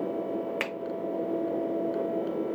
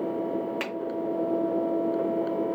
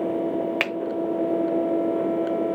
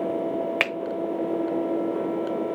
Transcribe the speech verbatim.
(no speech)